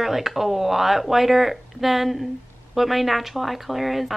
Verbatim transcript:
like a lot whiter than what my natural eye color is.